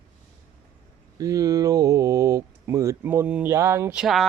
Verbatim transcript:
โลกมืดมนอย่างช้า